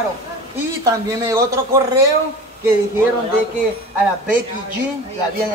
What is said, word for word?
Y también me llegó otro correo que dijeron de que a la Becky G la habían